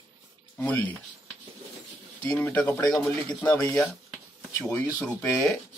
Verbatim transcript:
मूल्य, तीन मीटर कपड़े का मूल्य कितना भैया, चौबीस रुपए